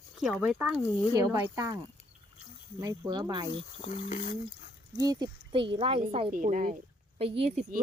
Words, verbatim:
เขียวใบตั้งอย่างนี้เขียวใบตั้งไม่เฟื้อใบยี่สิบสี่ไร่ใส่ปุ๋ยไปยี่สิบ